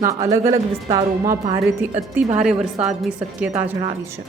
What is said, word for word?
ના અલગ અલગ વિસ્તારોમાં ભારેથી અતિ ભારે વરસાદની શક્યતા જણાવી છે.